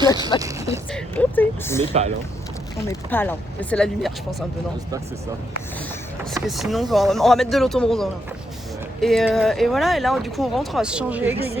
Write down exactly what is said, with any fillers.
On est pâle, hein. On est pâle, hein. Mais c'est la lumière, je pense, un peu, non? J'espère que c'est ça. Parce que sinon, on va mettre de l'automobron là. Ouais. Et, euh, et voilà, et là, du coup, on rentre, on va se changer. Gris-gris.